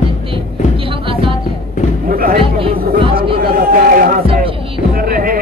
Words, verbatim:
देखते कि हम आजाद हैं। आज के दिन सब शहीदों